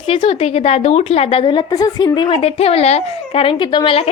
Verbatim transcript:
बसलीच होते की दादू उठला. दादूला तसंच हिंदीमध्ये ठेवलं कारण की तो मला